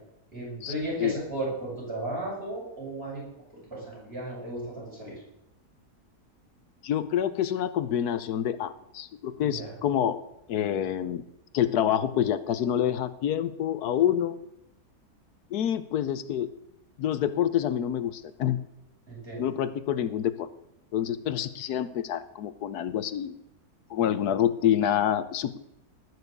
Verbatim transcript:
Eh, ¿tú dirías que eso Sí. es por, por tu trabajo o hay por tu personalidad, no te gusta tanto salir? Yo creo que es una combinación de ambas. Yo creo que es Ya. como eh, que el trabajo pues ya casi no le deja tiempo a uno y pues es que los deportes a mí no me gustan. No Entiendo. practico ningún deporte. Entonces, pero sí quisiera empezar como con algo así, como alguna rutina